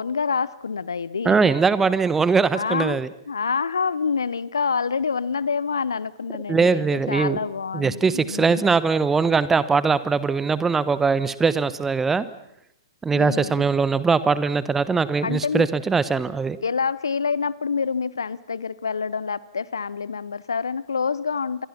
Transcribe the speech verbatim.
ఓన్‌గా రాసుకున్నదా ఇది? ఆ! ఇందాక పాడింది నేను ఓన్‌గా ఆ! రాసుకున్నదది. ఆహా! నేనింకా ఆల్రెడీ ఉన్నదేమో అని అనుకున్నానండి. లేదు లేదు. ఈ చాలా జస్ట్ బావుంది. ఈ సిక్స్ లైన్స్ నాకు నేను ఓన్‌గా అంటే ఆ పాటలు అప్పుడప్పుడు విన్నప్పుడు నాకొక ఇన్‌స్పిరేషన్ వస్తది గదా! నిరాశ హ్మ్. సమయంలో ఉన్నప్పుడు ఆ పాటలు విన్న తర్వాత నాకు ని అంటే ఇన్‌స్పిరేషన్ వచ్చి రాశాను అవి. ఇలా ఫీల్ అయినప్పుడు మీరు మీ ఫ్రెండ్స్ దగ్గరికి వెళ్ళడం, లేపోతే ఫ్యామిలీ మెంబర్స్ ఎవరైనా క్లోజ్‌గా ఉంటా